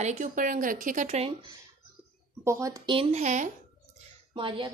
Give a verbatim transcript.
के ऊपर रंग रखे का ट्रेंड बहुत इन है। मारिया